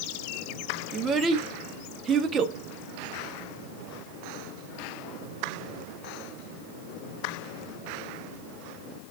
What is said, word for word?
You ready? Here we go.